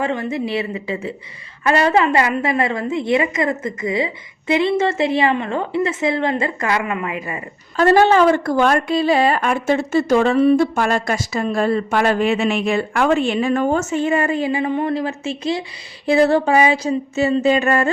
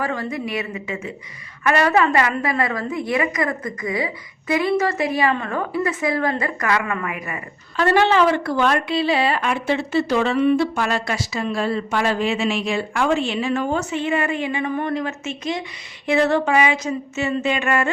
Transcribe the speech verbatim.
அவர் வந்து நேர்ந்துட்டது. அதாவது அந்த அந்தணர் வந்து இறக்கிறதுக்கு தெரிந்தோ தெரியாமலோ இந்த செல்வந்தர் காரணமாயிடுறாரு. அதனால அவருக்கு வாழ்க்கையில அடுத்தடுத்து தொடர்ந்து பல கஷ்டங்கள், பல வேதனைகள். அவர் என்னென்னவோ செய்யறாரு, என்னென்னமோ நிவர்த்திக்கு ஏதோ பராயச்சம் தேடுறாரு.